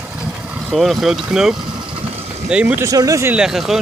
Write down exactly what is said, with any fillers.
Gewoon een grote knoop. Nee, je moet er zo'n lus in leggen. Gewoon